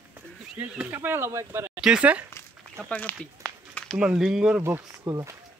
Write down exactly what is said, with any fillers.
কাপাইলাম একবারে কিছে কাপা কাপি তোমার লিঙ্গর বক্স গুলো